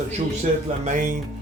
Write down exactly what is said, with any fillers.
Massachusetts, la Maine,